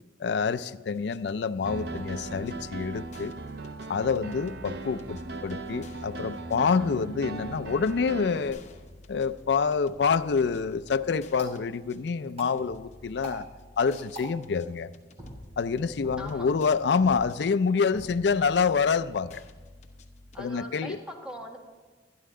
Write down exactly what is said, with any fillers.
அ அரிசி தனியா, நல்ல மாவு தனியா சலிச்சு எடுத்து, அத வந்து பக்குவப்படுத்தி, அப்புறம் பாகு வந்து என்னன்னா, உடனே அ பா பாகு சர்க்கரை பாகு ரெடி பண்ணி மாவுல ஊத்திலாம் அதிரசம் செய்ய முடியாதுங்க. அது என்ன செய்வாங்கன்னா, ஆமா. ஒரு வா ஆமா. அது செய்ய முடியாது. செஞ்சா நல்லா வராதும்பாங்க. அது அது நான் வந்து கேள்வி கைப்பக்குவம் வந்து